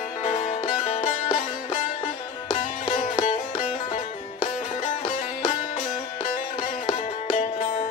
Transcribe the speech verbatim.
(no speech)